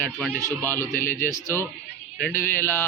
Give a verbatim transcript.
అటువంటి శుభాలు తెలియజేస్తూ రెండు వేల